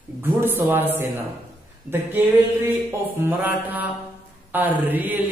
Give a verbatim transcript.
घुड़सवार सेना, the cavalry of Maratha are really